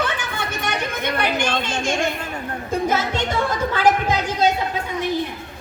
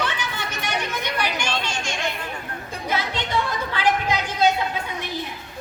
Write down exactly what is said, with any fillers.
पिताजी मुझे पढ़ने ही नहीं दे रहे। तुम जानती तो हो तुम्हारे पिताजी को ये सब पसंद नहीं है।